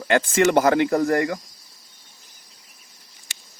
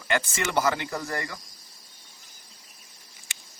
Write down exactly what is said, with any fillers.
H C L बाहर निकल जाएगा।